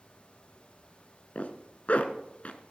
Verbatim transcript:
(no speech)